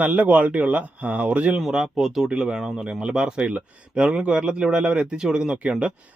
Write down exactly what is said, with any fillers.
നല്ല ക്വാളിറ്റിയുള്ള ഒറിജിനൽ മുറ പോത്തുകുട്ടികൾ വേണമെന്ന് പറയാം മലബാർ സൈഡിൽ. വേറെ കേരളത്തിൽ ഇവിടെ എല്ലാവരും എത്തിച്ചു കൊടുക്കുന്നൊക്കെയുണ്ട്.